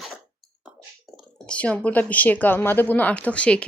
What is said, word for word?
Все, burada bir şey kalmadı. Bunu artık şey